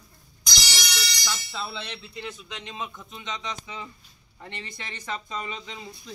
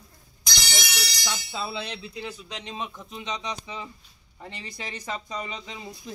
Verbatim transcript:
साप चावला या भीतीने सुद्धा निम्म खचून जात असतं आणि विषारी साप चावला तर मृत्यू